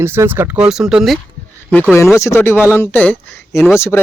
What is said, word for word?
Insurance కట్టుకోవాల్సి ఉంటుంది. మీకు NOC తోటి ఇవ్వాలంటే ఎన్ఓసి